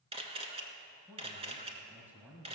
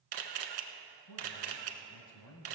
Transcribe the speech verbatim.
Oh, really? That's wonderful.